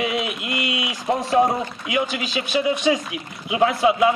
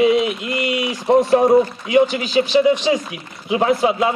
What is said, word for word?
i sponsorów i oczywiście przede wszystkim, proszę Państwa, dla